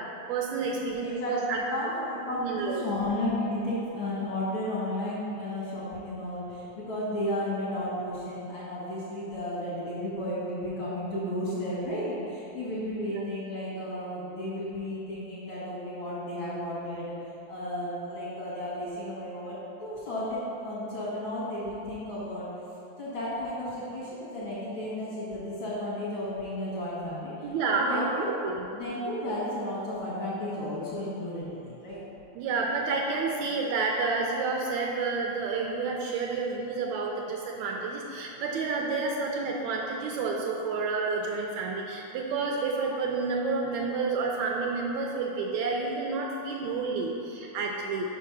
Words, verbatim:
Personal experience I, I found found in So learning. online anything and order online uh, shopping and all, because they are in a dot motion, and obviously the, the delivery boy will be coming to doorstep, right? He will be waiting like uh, they will be thinking that okay, what they have ordered, uh, like uh, they are wasting of my over to certain on certain all they will think about. So that kind of situation is the negativeness, is the disadvantage of being a joint family. Yeah, But then too, obviously. then too there is lots of advantage also included in it, right? Yeah, but I can say that uh, as you have said, uh, the, you have shared your views about the disadvantages, but there are, there are certain advantages also for a, a joint family, because if a, a number of members or family members will be there, you will not feel lonely actually.